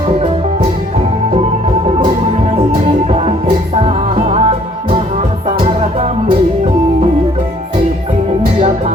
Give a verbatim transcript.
(no speech)